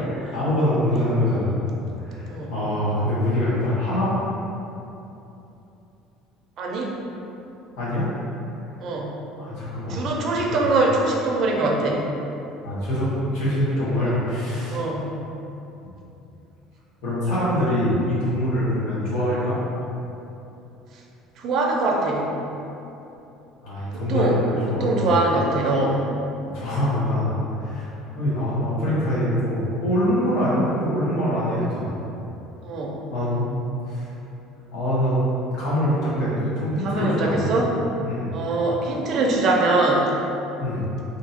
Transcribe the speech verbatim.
아무거나 먹고 사는 거잖아. 아, 근데 무늬가 있다. 하마? 아니? 아니야? 어. 아, 잠깐만. 주로 초식 동물, 초식 동물인 것 같아. 아, 주석, 주식 동물? 어. 그럼 사람들이 이 동물을 보면 좋아할까? 좋아하는 것 같아. 아, 이 동물을 보통, 보면 보통 좋아하는 것 같아. 어. 좋아하는구나. 아니, 아, 아프리카에 있고. 어, 얼룩말 아니야? 근데 얼룩말 안 해줬잖아. 어. 아, 아, 나 감을 못 잡겠는데? 좀 힌트 감을 못 좀 줘봐. 잡겠어? 응, 어, 힌트를 주자면, 응.